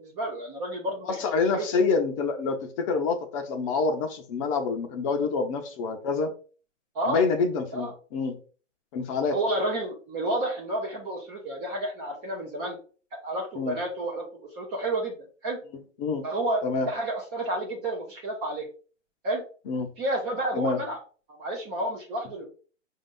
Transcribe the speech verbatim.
بالنسبه له، يعني الراجل برضه اثر عليه نفسيا. انت لو تفتكر اللقطه بتاعت لما عور نفسه في الملعب ولما كان بيقعد يضرب نفسه وهكذا، آه. باينه جدا في آه. في انفعالاته. هو الراجل من الواضح ان هو بيحب اسرته، يعني دي حاجه احنا عارفينها من زمان، علاقته ببناته وعلاقته باسرته حلوه جدا، حلو. فهو دي حاجه اثرت عليه جدا ومفيش خلاف عليها، حلو. في اسباب بقى جوه الملعب، معلش ما هو مش لوحده